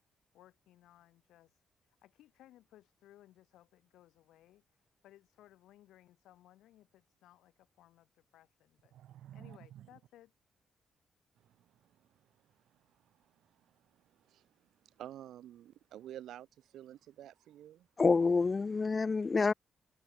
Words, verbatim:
working on just, I keep trying to push through and just hope it goes away, but it's sort of lingering, so I'm wondering if it's not like a form of depression. But anyway, that's it. Um, are we allowed to feel into that for you? Oh, no.